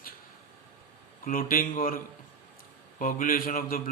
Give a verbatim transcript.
clotting or coagulation of the blood